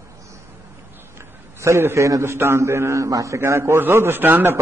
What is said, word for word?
सलिलसेन दृष्टान्तेन भाष्यकार कोर्सो दृष्टान्त